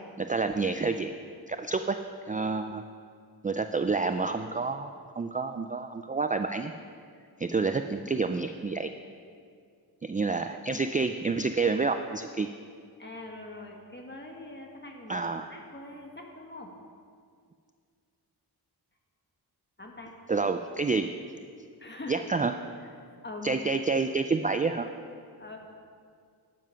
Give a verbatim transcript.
người ta làm nhạc theo dạng cảm xúc á, ờ, người ta tự làm mà không có không có không có không có quá bài bản á. Thì tôi lại thích những cái dòng nhạc như vậy, dạng như là em xê ca. em xê ca bạn biết không? em xê ca À rồi rồi, cái với phát thanh người à, hát với rap đúng không? Phải không ta? từ từ cái gì dắt đó hả? Ừ. Chay chay chay chay chín bảy á hả?